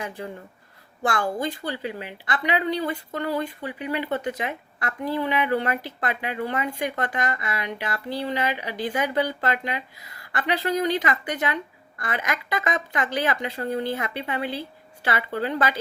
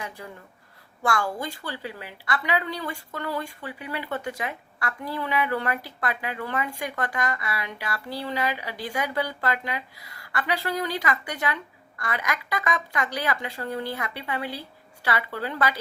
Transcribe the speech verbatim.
তার জন্য। Wow, wish fulfilment. আপনার উনি উইশ কোনো উইশ ফুলফিলমেন্ট করতে চায়, আপনি উনার রোমান্টিক পার্টনার, রোমান্সের কথা, অ্যান্ড আপনি উনার ডিজায়ারেবল পার্টনার, আপনার সঙ্গে উনি থাকতে চান। আর একটা কাপ থাকলেই আপনার সঙ্গে উনি হ্যাপি ফ্যামিলি স্টার্ট করবেন। বাট